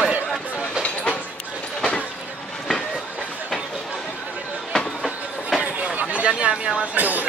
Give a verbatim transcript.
আমি জানি আমি আমার সাথে